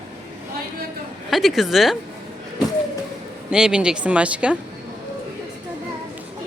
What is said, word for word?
Hadi kızım. Neye bineceksin başka?